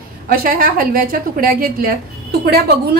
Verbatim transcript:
अशा ह्या हलव्याच्या तुकड्या घेतल्यात. तुकड्या बघून